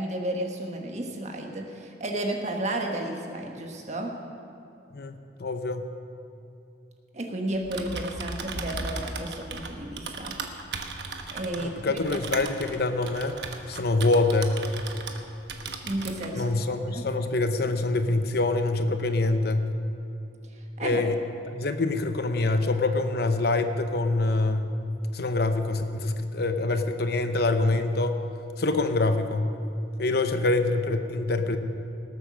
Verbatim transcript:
deve riassumere gli slide e deve parlare dagli slide, giusto? Mm, ovvio. E quindi è pure interessante vederlo da questo punto di vista. E peccato le slide che mi danno a me sono vuote. In che senso? Non so, non ci sono spiegazioni, sono definizioni, non c'è proprio niente. Eh. E, ad esempio in microeconomia c'ho proprio una slide con uh, solo un grafico, senza scritto, eh, aver scritto niente l'argomento, solo con un grafico. E io devo cercare di interpretare